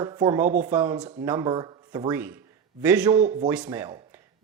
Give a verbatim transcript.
For mobile phones, number three, visual voicemail.